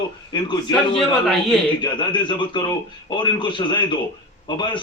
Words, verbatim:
इनको जेल में डालो, इनकी जायदादें जब्त करो और इनको सजाएं दो।